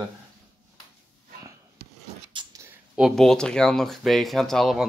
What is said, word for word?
ook boter gaan nog bij gaan halen, want